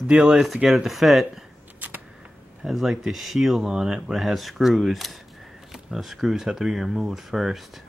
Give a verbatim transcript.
The deal is to get it to fit. It has like this shield on it, but it has screws. Those screws have to be removed first.